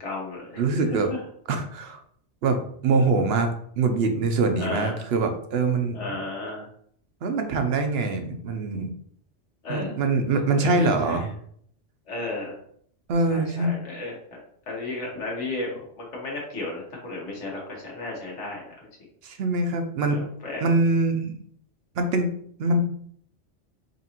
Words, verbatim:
เกาเลยรู้สึกแบบแบบโมโหมากหงุดหงิดในส่วนนี้อ่มากคือาแบบเออมันอ่าเออมันทำได้ไงมันเออมันมันมันใช่เหรอเออเออใช่ใช่เออแต่นี่ก็แต่นี่มันก็ไม่น่าเกี่ยวนะถ้าคนอื่นไม่ใช้เราก็ใช้น่าใช้ได้นะจริงใช่ไหมครับมันเออแปลกมันมันเป็นมัน